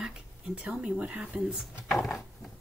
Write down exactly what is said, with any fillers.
back and tell me what happens.